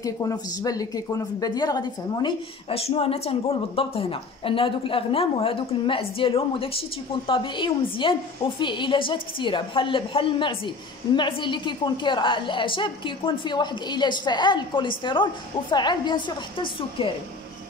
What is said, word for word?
كيكونوا في الجبل اللي كيكونوا في الباديه راه غادي يفهموني شنو انا تنقول بالضبط هنا، ان هذوك الاغنام وهذوك الماعز ديالهم وداكشي تيكون طبيعي ومزيان وفيه علاجات كثيره بحال بحال المعزي. المعزي اللي كيكون كيرعى الاعشاب كيكون فيه واحد العلاج فعال للكوليسترول وفعال بيان سور حتى السكري.